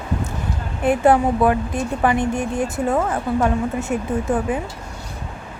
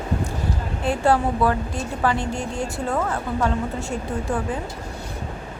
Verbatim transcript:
এই তো আমার বড়দি একটু পানি দিয়ে দিয়েছিল, এখন ভালো মতন সিদ্ধ হতে হবে।